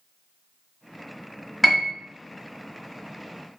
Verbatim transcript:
(no speech)